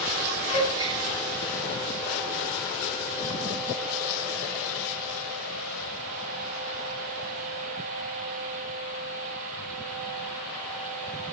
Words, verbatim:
(no speech)